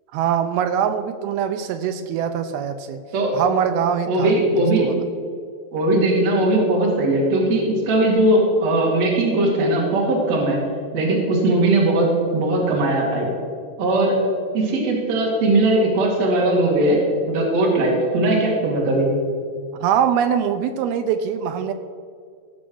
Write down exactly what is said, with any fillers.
हाँ, मड़गाँव मूवी तुमने अभी सजेस्ट किया था शायद से। तो हाँ, मड़गाँव ही वो था भी वो भी दोस्तों वाला। वो भी देखना, वो भी बहुत सही है, क्योंकि उसका भी जो मेकिंग कॉस्ट है ना बहुत कम है, लेकिन उस मूवी ने बहुत बहुत कमाया भाई। और इसी के तरह सिमिलर एक और सर्वाइवल मूवी है, द गोट लाइफ, सुना है क्या तुमने कभी? हाँ, मैंने मूवी तो नहीं देखी, हमने